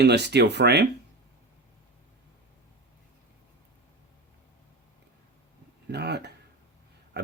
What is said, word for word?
stainless steel frame. Not